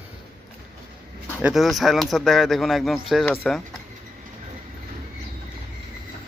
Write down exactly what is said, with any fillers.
এতে যে সাইলেন্সার দেখায় দেখুন একদম ফ্রেশ আছে।